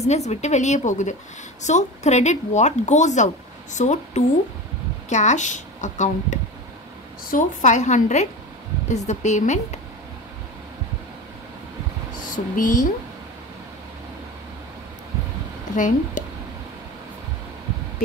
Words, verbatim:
business விட்டு வெளியே போகுது. So credit what goes out. So to cash account. So five hundred is the payment. So being rent